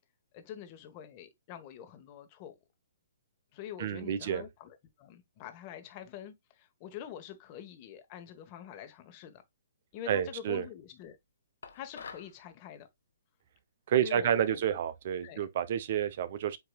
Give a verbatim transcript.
呃，真的就是会让我有很多错误。所以我觉得嗯，你刚刚理解。讲的这个把它来拆分，我觉得我是可以按这个方法来尝试的。因为它哎，这个工作是。也是它是可以拆开的。可以拆开那所以我就最好，对，就对。把这些小步骤